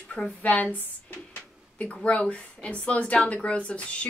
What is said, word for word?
prevents the growth and slows down the growth of